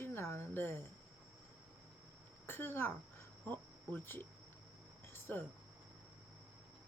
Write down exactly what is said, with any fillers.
나는데 크가 어 뭐지 했어요.